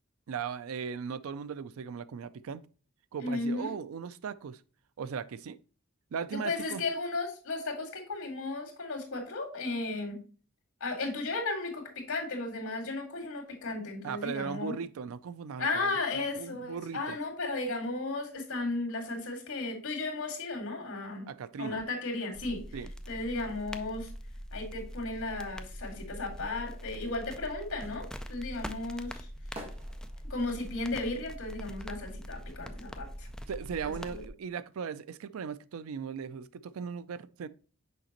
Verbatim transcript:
La, eh, no a todo el mundo le gusta, digamos, la comida picante. Como para decir, oh, Ujú. unos tacos. ¿O será que sí? La última vez Pues que es que com- algunos, los tacos que comimos con los cuatro, eh, ah, el tuyo era el único que picante, los demás yo no cogí uno picante, Ah, entonces pero era un digamos. burrito, no confundamos lo que era Ah, un eso es. Ah, burrito. no, pero digamos, están las salsas que tú y yo hemos ido, ¿no? A, A a una Catrino. taquería, sí. Sí. Entonces, digamos, ahí te ponen las salsitas aparte. Igual te preguntan, ¿no? Entonces, digamos, como si piden de birria, entonces, digamos, la salsita picante aparte. Se- Sería Entonces, bueno ir a probar. Es es que el problema es que todos vivimos lejos. Es que toca en un lugar.